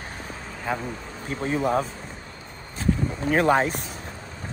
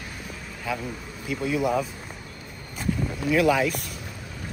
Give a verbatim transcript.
having people you love in your life.